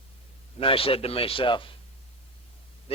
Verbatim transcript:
And I said to myself,